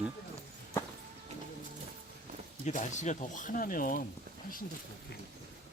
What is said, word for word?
응? 이게 날씨가 더 환하면 훨씬 더 좋게 돼.